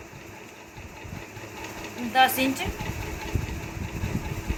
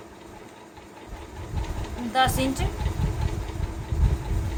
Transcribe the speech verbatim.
दस इंच